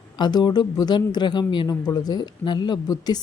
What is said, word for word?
அதோடு புதன் கிரகம் எனும் பொழுது நல்ல புத்தி